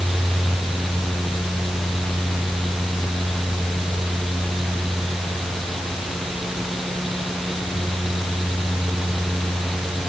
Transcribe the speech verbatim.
(no speech)